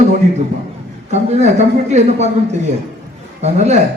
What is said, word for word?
நோண்டிட்டு இருப்பான். Computer computer என்ன பார்க்கணும்னு தெரியாது. அதனால